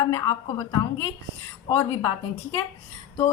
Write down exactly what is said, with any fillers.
मैं आपको बताऊंगी और भी बातें, ठीक है। तो